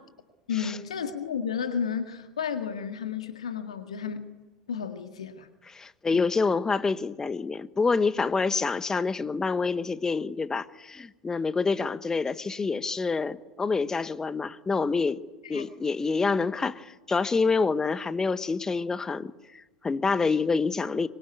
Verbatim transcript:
嗯，这个其实我觉得可能外国人他们去看的话，我觉得他们不好理解吧。对，有些文化背景在里面。不过你反过来想，像那什么漫威那些电影，对吧？那美国队长之类的，其实也是欧美的价值观嘛。那我们也也也也要能看，主要是因为我们还没有形成一个很很大的一个影响力。